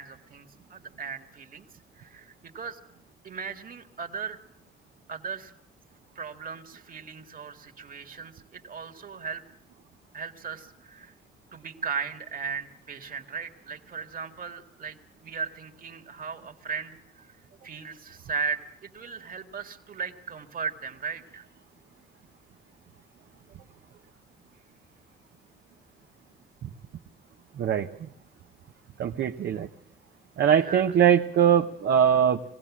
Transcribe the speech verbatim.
of things and feelings, because imagining other others problems, feelings or situations, it also help helps us to be kind and patient, right? Like for example, like we are thinking how a friend feels sad, it will help us to like comfort them, right? Right. Completely like. And I think like uh, uh,